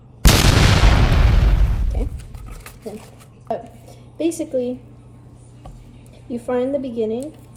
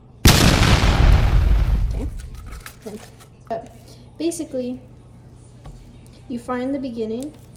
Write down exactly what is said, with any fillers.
Okay. okay. But basically, you find the beginning